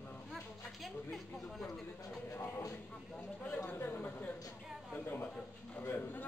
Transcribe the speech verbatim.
Aquí hay un pez como no te gusta. ¿Dónde está el macchero? A ver.